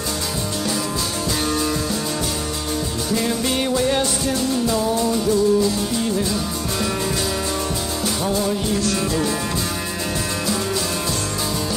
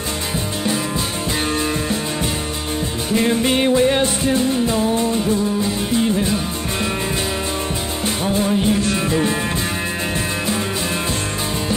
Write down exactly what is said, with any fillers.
You can't be wasting all your feelings on what you should know.